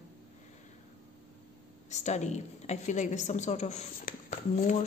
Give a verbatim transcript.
study. I feel like there's some sort of more